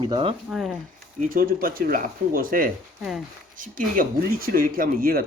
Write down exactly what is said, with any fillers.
입니다. 네. 이 저주 받침을 아픈 곳에 네. 쉽게 얘기하면 물리치료 이렇게 하면 이해가